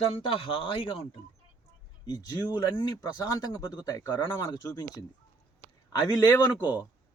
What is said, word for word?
అంతా హాయిగా ఉంటుంది. ఈ జీవులన్నీ ప్రశాంతంగా బతుకుతాయి. కరోనా మనకు చూపించింది. అవి లేవనుకో